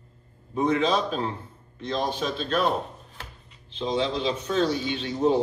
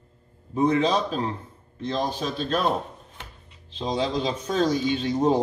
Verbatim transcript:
boot it up and be all set to go. So that was a fairly easy little